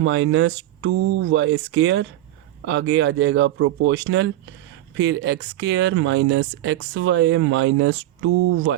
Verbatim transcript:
Minus two Y square, आगे आ जाएगा proportional, फिर x square minus x Y minus two Y.